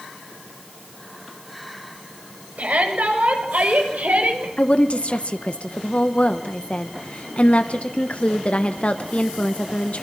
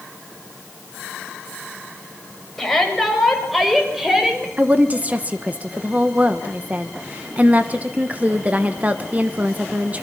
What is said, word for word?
ten dollars? Are you kidding? I wouldn't distress you, Crystal, for the whole world, I said, and left her to conclude that I had felt the influence of her entreaty.